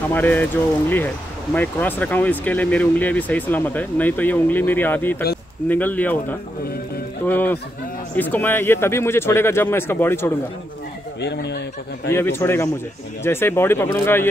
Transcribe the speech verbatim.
हमारे जो उंगली है मैं क्रॉस रखा हूँ, इसके लिए मेरी उंगली अभी सही सलामत है, नहीं तो ये उंगली मेरी आधी तक निगल लिया होता। तो इसको मैं ये तभी मुझे छोड़ेगा जब मैं इसका बॉडी छोड़ूंगा, ये अभी छोड़ेगा मुझे। जैसे ही बॉडी पकड़ूंगा ये